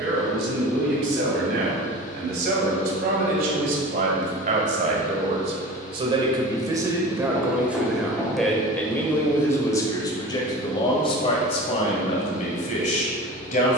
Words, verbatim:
barrel was in the Williams cellar now, and the cellar was providentially supplied with outside doors, so that it could be visited without going through the house. Head and mingling with his whiskers projected the long spiked spine of the big fish. Down